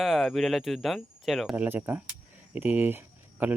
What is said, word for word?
వీడియోలో చూద్దాం. చలో. నల్ల చెక్క ఇది కళ్ళు